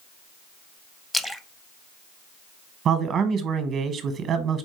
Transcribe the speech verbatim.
While the armies were engaged with the utmost